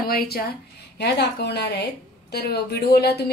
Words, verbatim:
सांगायच्या ह्या दाखवणार आहेत. तर व्हिडिओला तुम्ही